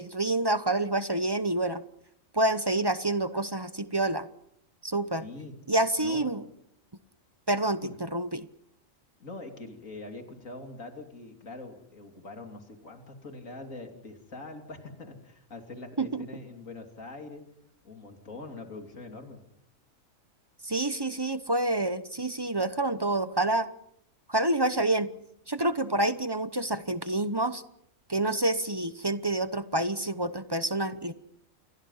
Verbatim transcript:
rinda, ojalá les vaya bien y bueno, puedan seguir haciendo cosas así piola. Súper. Sí, Y así, no, perdón, te sí. interrumpí. No, es que eh, había escuchado un dato que, claro, eh, ocuparon no sé cuántas toneladas de, de sal para hacer las escenas en Buenos Aires, un montón, una producción enorme. Sí, sí, sí, fue, sí, sí, lo dejaron todo, ojalá, ojalá les vaya bien. Yo creo que por ahí tiene muchos argentinismos que no sé si gente de otros países u otras personas